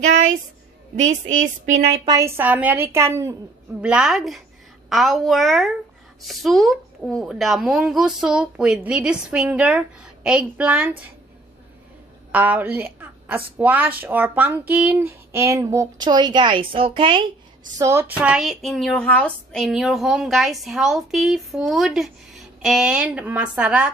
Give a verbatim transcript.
Guys, this is Pinay Pai sa American vlog. Our soup, the mungo soup with lady's finger, eggplant, uh, a squash or pumpkin, and bok choy, guys. Okay, so try it in your house, in your home, guys. Healthy food and masarap